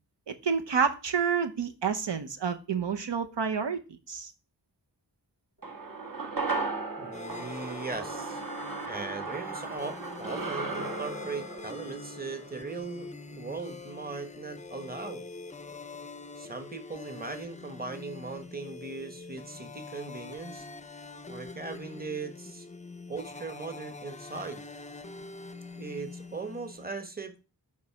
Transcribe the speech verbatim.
It can capture the essence of emotional priorities. Yes, and dreams o- often incorporate elements that the real world might not allow. Some people imagine combining mountain views with city convenience or a cabin that's ultra modern inside. It's almost as if